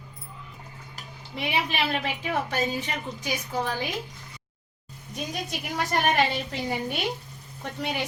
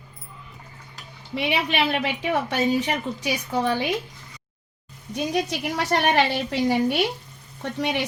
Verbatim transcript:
Medium ఫ్లేమ్లో పెట్టి ఒక పది నిమిషాలు కుక్ చేసుకోవాలి. జింజర్ చికెన్ మసాలా రెడీ అయిపోయిందండి. కొత్తిమీర